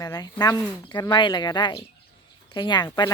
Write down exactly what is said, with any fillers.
อะไรนำกันไว้แล้วก็ได้แค่อย่างไป